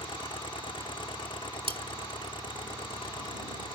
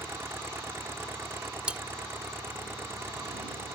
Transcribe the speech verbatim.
(no speech)